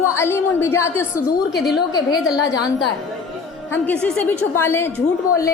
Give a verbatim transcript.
वो अलीमुन बिजातिस सुदूर के दिलों के भेद अल्लाह जानता है। हम किसी से भी छुपा लें, झूठ बोल लें,